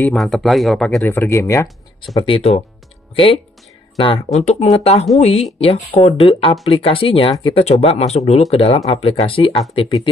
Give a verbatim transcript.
mantap lagi kalau pakai driver game ya, seperti itu. Oke. Nah, untuk mengetahui ya kode aplikasinya, kita coba masuk dulu ke dalam aplikasi Activity